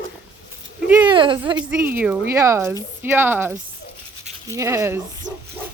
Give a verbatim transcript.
Yes, I see you. Yes, yes, yes.